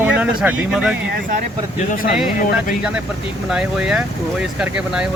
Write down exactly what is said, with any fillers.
ਉਹਨਾਂ ਨੇ ਸਾਡੀ ਮਦਦ ਕੀਤੀ। ਸਾਰੇ ਜਦੋਂ ਸਾਨੂੰ ਲੋੜ ਪਈ ਜਾਂਦੇ ਪ੍ਰਤੀਕ ਬਣਾਏ ਹੋਏ ਆ, ਉਹ ਇਸ ਕਰਕੇ ਬਣਾਏ